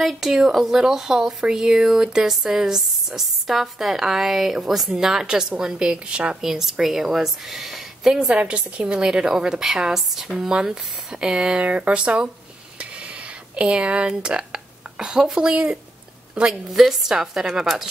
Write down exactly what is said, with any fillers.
I do a little haul for you. This is stuff that I was not just one big shopping spree. It was things that I've just accumulated over the past month or so. And hopefully, like this stuff that I'm about to